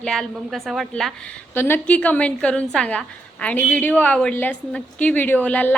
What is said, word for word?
album कसा वाटला तो नक्की कमेंट करून सांगा आणि व्हिडिओ आवडल्यास नक्की व्हिडिओला